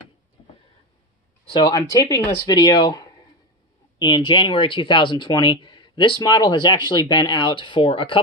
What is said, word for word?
So I'm taping this video in January two thousand twenty. This model has actually been out for a couple